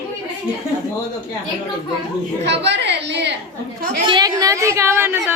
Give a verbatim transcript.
ખબર હે લે કેક નથી ખાવાનું.